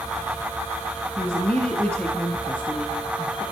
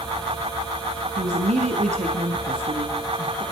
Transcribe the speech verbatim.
He was immediately taken into custody.